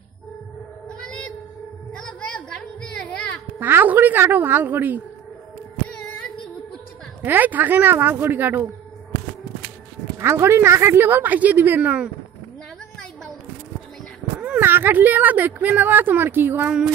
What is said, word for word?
ভাল করে কাটো, ভাল করি। এই থাকে না, ভাল করি কাটো। ভাল করি না কাটলে বল পাইয়ে দিবেন না, না কাটলে এলা দেখবেন না তোমার কি গরম।